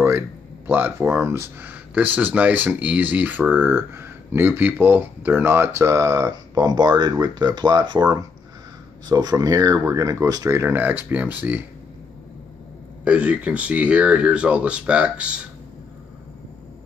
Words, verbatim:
Android platforms. This is nice and easy for new people. They're not uh, bombarded with the platform. So from here, we're gonna go straight into X B M C. As you can see here, here's all the specs.